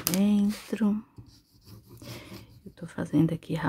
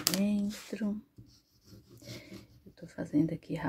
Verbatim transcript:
dentro. Eu tô fazendo aqui